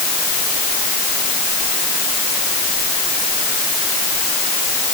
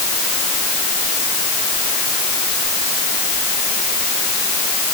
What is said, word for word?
(no speech)